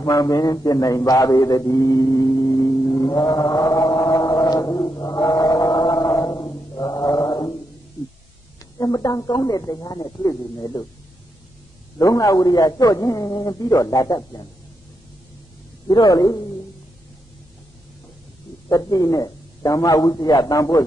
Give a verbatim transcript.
မှန်ပင်ဖြစ်နိုင်ပါပေတည်းအမတန်ကောင်းတဲ့တရားနဲ့တွေ့ပြီမယ်လို့လုံလဝရိယကြော့ခြင်းပြီးတော့လာတတ်ပြန်ပြီးတော့လေတတိနဲ့ဓမ္မဝိသယတန်ဖို့